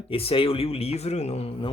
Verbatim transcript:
Esse aí eu li o livro, não, não